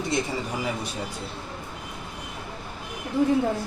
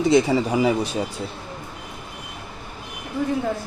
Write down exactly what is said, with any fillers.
এখানে ধর্নায় বসে আছে দুদিন ধরে।